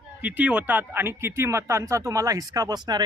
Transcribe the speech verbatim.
किती होतात आणि किती मतांचा तुम्हाला हिसका बसणार आहे